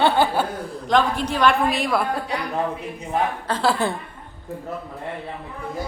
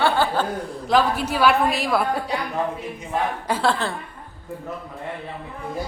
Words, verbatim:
เราไปกินที่วัดพรุ่งนี้บอกเราไปกินที่วัดขึ้นรถมาแล้วยังไม่เปลี่ยน